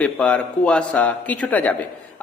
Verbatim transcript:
Paper, কুয়াশা কিছুটা যাবে।